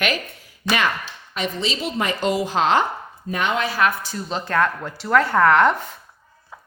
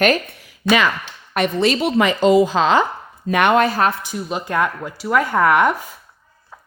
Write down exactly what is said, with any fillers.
Okay, now I've labeled my O H A. Now I have to look at what do I have?